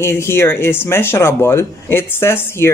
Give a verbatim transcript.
here is measurable. It says here